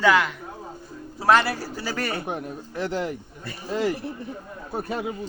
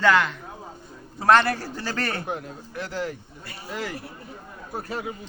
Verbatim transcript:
তোমার তুমি এই এই কই খেলা করব